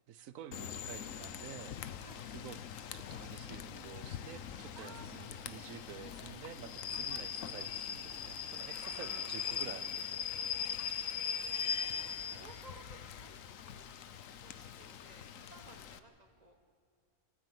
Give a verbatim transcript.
ですごい短い時間ですごくちょっと激しい運動をしてちょっと休んでにじゅうびょう休んでまた次のエクササイズするんですね。このエクササイズもじゅっこぐらいあるんですよ。